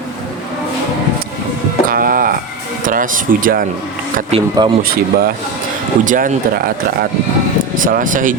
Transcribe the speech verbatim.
Katras hujan, katimpa musibah hujan teraat-raat. Salah sahiji